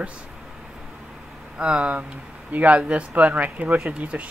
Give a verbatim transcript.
Um, you got this button right here, which is use a